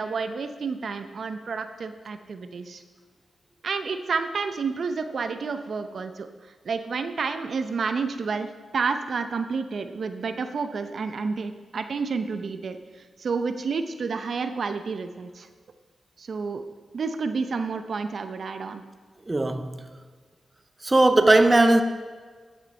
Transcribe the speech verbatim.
avoid wasting time on productive activities. And it sometimes improves the quality of work also. Like when time is managed well, tasks are completed with better focus and ante- attention to detail, so which leads to the higher quality results. So this could be some more points I would add on. Yeah. So the time man